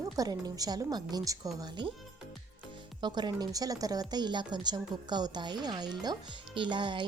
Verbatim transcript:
ఒక రెండు నిమిషాలు మగ్గించుకోవాలి. ఒక రెండు నిమిషాల తర్వాత ఇలా కొంచెం కుక్ అవుతాయి ఆయిల్లో. ఇలా